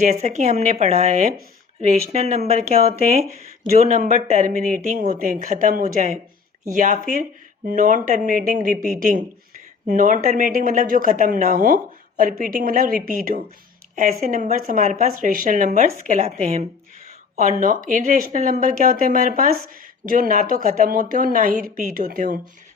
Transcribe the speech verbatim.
जैसा कि हमने पढ़ा है रेशनल नंबर क्या होते हैं, जो नंबर टर्मिनेटिंग होते हैं, ख़त्म हो जाए, या फिर non terminating repeating. Non terminating मतलब जो ख़त्म ना हो और रिपीटिंग मतलब रिपीट हो, ऐसे नंबर्स हमारे पास रेशनल नंबर्स कहलाते हैं। और नॉ इनरेशनल नंबर क्या होते हैं हमारे पास, जो ना तो ख़त्म होते हो ना ही रिपीट होते हो।